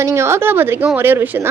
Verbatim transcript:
நீங்கள் ஒர்க்கில் பொறுத்த வரைக்கும் ஒரே ஒரு விஷயம் தான்,